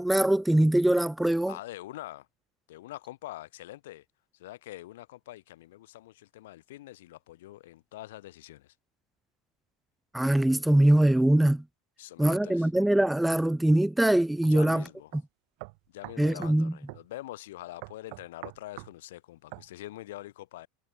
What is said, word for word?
una rutinita y yo la Ah, pruebo. de una, de una compa, excelente. Usted sabe que de una compa y que a mí me gusta mucho el tema del fitness y lo apoyo en todas esas decisiones. Ah, listo, mijo, de una. Listo, No, hágale, mijitos. mándeme la, la rutinita y, y yo Ya la mismo, pruebo. ya mismo le Eso, mando, mijo. Rey. Nos vemos y ojalá poder entrenar otra vez con usted, compa, que usted sí es muy diabólico para